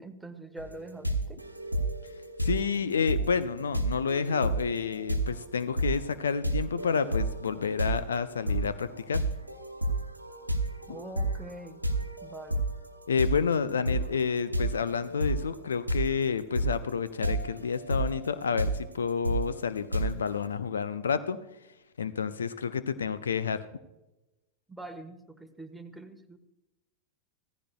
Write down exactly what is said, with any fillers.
Entonces ya lo dejaste. Sí, eh, bueno, no, no lo he dejado. Eh, pues tengo que sacar el tiempo para pues volver a, a salir a practicar. Ok, vale. Eh, bueno, Daniel, eh, pues hablando de eso, creo que pues aprovecharé que el día está bonito a ver si puedo salir con el balón a jugar un rato. Entonces creo que te tengo que dejar. Vale, listo, que estés bien y que lo disfrutes.